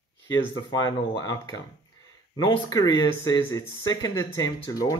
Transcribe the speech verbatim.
Here's the final outcome. North Korea says its second attempt to launch